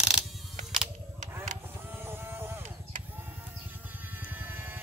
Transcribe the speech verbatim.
(no speech)